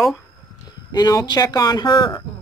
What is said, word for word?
and I'll check on her